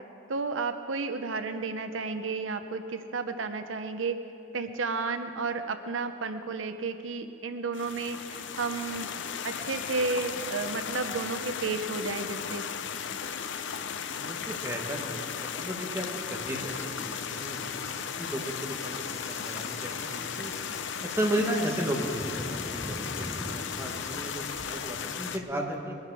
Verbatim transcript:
तो आप कोई उदाहरण देना चाहेंगे या आप कोई किस्सा बताना चाहेंगे पहचान और अपनापन को लेके कि इन दोनों में हम अच्छे से अ, मतलब दोनों के पेश हो जाएँ जैसे? देखिए, पहचान है, वो देखिए आपको करनी चाहिए कि किसी लोगों के लिए पहले पहचान बनानी चाहिए क्योंकि अक्सर मुझे ना ऐसे लोग मिलते हैं, जो मतलब हाँ, जिन्हें जो मैं बताऊँ उनसे कहा था कि